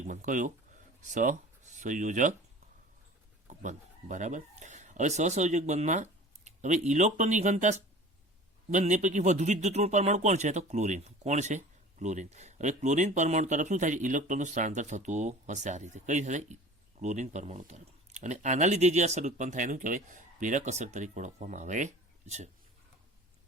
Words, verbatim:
કયો? સહસંયોજક બંધ. બરાબર. હવે સહસંયોજક બંધમાં હવે ઇલેક્ટ્રોનની ઘનતા બંને પૈકી વધુ વિદ્યુતઋણ પરમાણુ કોણ છે? તો ક્લોરીન. કોણ છે? ક્લોરીન. હવે ક્લોરીન પરમાણુ તરફ શું થાય છે? ઇલેક્ટ્રોનનું સ્થળાંતર થતું હશે આ રીતે. કઈ થશે? ક્લોરીન પરમાણુ તરફ. અને આના લીધે જે અસર ઉત્પન્ન થાય એનું કહેવાય પ્રેરક અસર તરીકે ઓળખવામાં આવે છે.